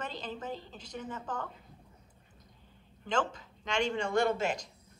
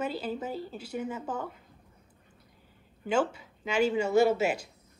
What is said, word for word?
Anybody, anybody interested in that ball? Nope, not even a little bit.